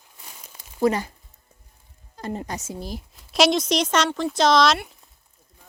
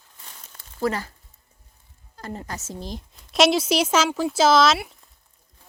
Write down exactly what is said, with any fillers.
คุณนะอันนั้นอาซิมี Can you see some คุณจอน